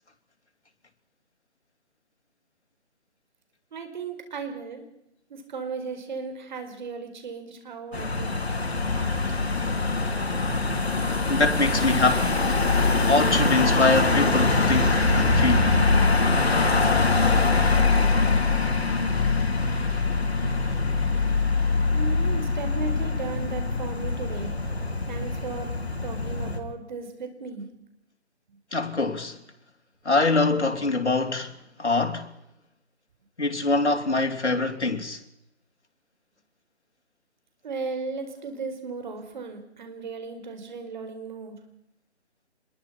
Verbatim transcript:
I think I will. This conversation has really changed how I think about art. That makes me happy. Art should inspire people to think and feel. Mm, it's definitely done that for me today. Thanks for talking about this with me. Of course, I love talking about art. It's one of my favorite things. Well, let's do this more often. I'm really interested in learning more.